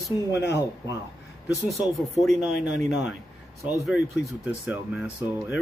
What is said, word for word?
This one went out, wow. This one sold for forty-nine ninety-nine. So I was very pleased with this sale, man. So